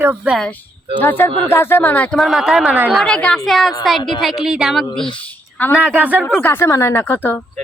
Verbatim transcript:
অভ্যাস গাছের ফুল গাছে মানায়, তোমার মাথায় মানায় না। গাছে আজ সাইড দি থাকলি আমাক দিস না, গাছের ফুল গাছে মানায় না কত।